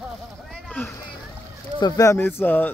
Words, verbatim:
So family, it's uh